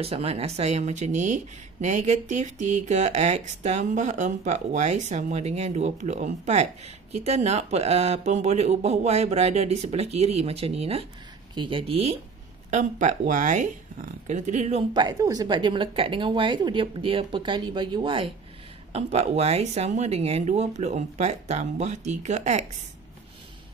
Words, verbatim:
Persamaan asal yang macam ni, negatif tiga x tambah empat y sama dengan dua puluh empat. Kita nak uh, pemboleh ubah y berada di sebelah kiri macam ni nah. Okey, jadi empat y, ha, kena tulis dulu empat tu sebab dia melekat dengan y tu, dia dia perkali bagi y. empat y sama dengan dua puluh empat tambah tiga x.